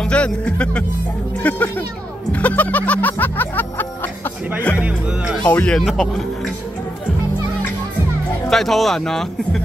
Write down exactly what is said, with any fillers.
永正，你把一百点五的，好严哦，在偷懒呢、啊。